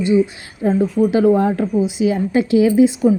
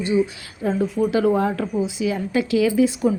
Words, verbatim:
రోజు రెండు పూటలు వాటర్ పోసి అంత కేర్ తీసుకుంటాం.